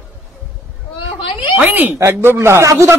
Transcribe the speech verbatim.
হয়নি একদম না।